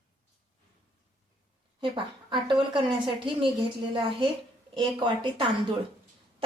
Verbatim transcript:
हे पहा, आटवल करण्यासाठी मी घेतलेलं आहे एक वाटी तांदूळ.